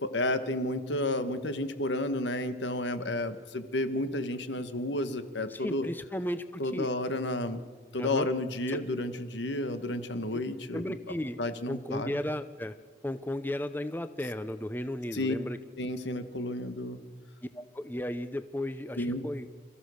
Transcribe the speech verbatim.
Po é, tem muita muita gente morando, né, então, eh eh, você vê muita gente nas ruas, é Sim, todo principalmente toda porque hora na toda hora no aham, dia, só durante o dia, ou durante a noite, Lembra a que cidade não Hong Kong para. era é, Hong Kong era da Inglaterra, né, do Reino Unido, lembra Sim, que sim, sim, na colônia do E e aí depois de acho que foi